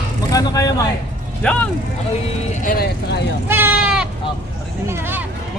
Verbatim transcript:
Magkano kaya, ma'am? Yan! Ako'y, eh, sa kayo. Oh.